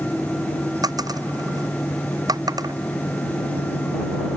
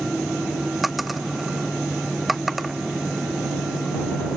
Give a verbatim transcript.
(no speech)